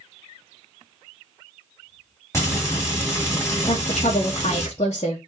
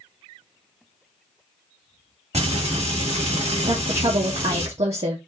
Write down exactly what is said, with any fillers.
What's the trouble with high explosive?